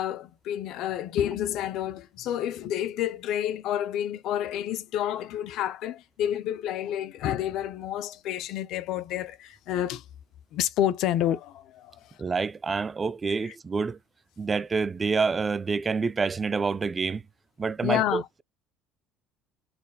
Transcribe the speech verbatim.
been uh, games and all. So if the, if the rain or wind or any storm it would happen, they will be playing like uh, they were most passionate about their uh, sports and all. Like, I'm okay, it's good that uh, they are uh, they can be passionate about the game, but my Yeah. question